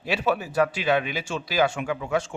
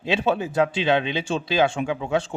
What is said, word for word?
এর ফলে যাত্রীরা রেলে চড়তে আশঙ্কা প্রকাশ